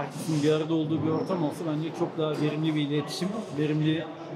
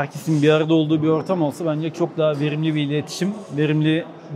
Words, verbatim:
Herkesin bir arada olduğu bir ortam olsa bence çok daha verimli bir iletişim, verimli